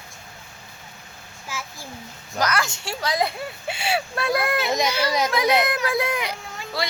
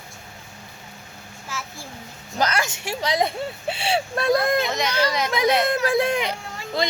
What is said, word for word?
Maasim. Maasim, mali. Mali. Ulit, ulit, ulit. Mali, mali.